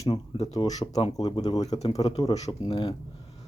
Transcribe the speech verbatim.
для того, щоб там, коли буде велика температура, щоб не